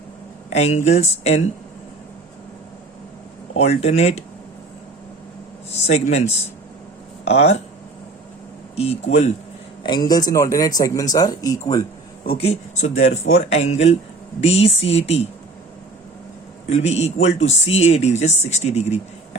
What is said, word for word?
angles in alternate segments are equal. Angles in alternate segments are equal. Okay, so therefore angle D C T will be equal to C A D, which is sixty degree,